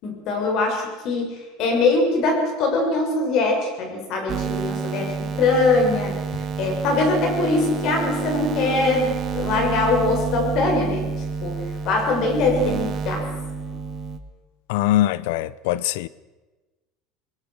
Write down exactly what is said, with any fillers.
Então eu acho que é meio que da toda a União Soviética ali, sabe, a antiga União Soviética, Ucrânia, eh, talvez até por isso que a Rússia não quer largar o osso da Ucrânia, né, tipo, lá também deve ter muito gás. Ah, então é, pode ser.